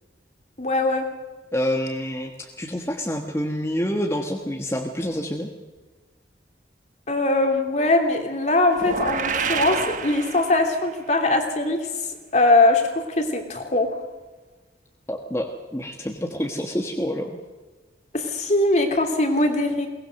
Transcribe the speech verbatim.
Ouais, ouais. Euh, tu trouves pas que c'est un peu mieux dans le sens où c'est un peu plus sensationnel? Euh, ouais, mais là, en fait, en l'occurrence, les sensations du parc Astérix, euh, je trouve que c'est trop. Ah, bah, bah t'aimes pas trop les sensations alors. Si, mais quand c'est modéré.